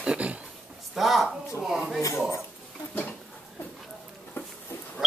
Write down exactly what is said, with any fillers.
Stop. Come on, move off.